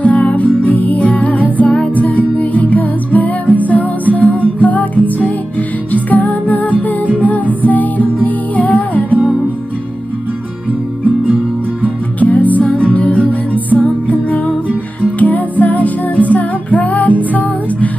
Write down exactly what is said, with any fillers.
Laugh me as I turn green, cause Mary's so so fucking sweet. She's got nothing to say to me at all. I guess I'm doing something wrong. I guess I should stop writing songs.